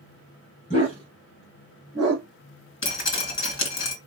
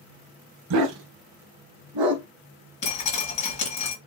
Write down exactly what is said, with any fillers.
(no speech)